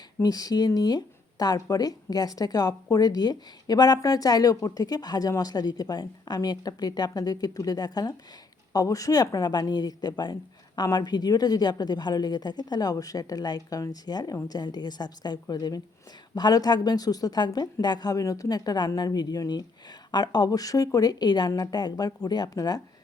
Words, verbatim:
মিশিয়ে নিয়ে তারপরে গ্যাসটাকে অফ করে দিয়ে এবার আপনারা চাইলে ওপর থেকে ভাজা মশলা দিতে পারেন। আমি একটা প্লেটে আপনাদেরকে তুলে দেখালাম, অবশ্যই আপনারা বানিয়ে দেখতে পারেন। আমার ভিডিওটা যদি আপনাদের ভালো লেগে থাকে তাহলে অবশ্যই একটা লাইক, কমেন্ট, শেয়ার এবং চ্যানেলটিকে সাবস্ক্রাইব করে দেবেন। ভালো থাকবেন, সুস্থ থাকবেন, দেখা হবে নতুন একটা রান্নার ভিডিও নিয়ে। আর অবশ্যই করে এই রান্নাটা একবার করে আপনারা